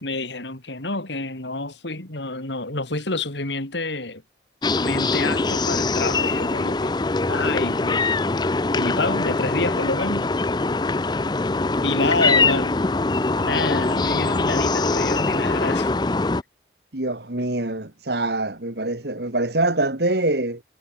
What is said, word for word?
me dijeron que no, que no fui, no, no, no fuiste lo suficientemente alto para el trabajo. Y yo, pero, ajá, y, y, y mi pago de tres días por lo menos. Y nada, hermano. Nada, no me dieron ni nadita, no me dieron ni nada, gracias. Dios mío, o sea, me parece, me parece bastante.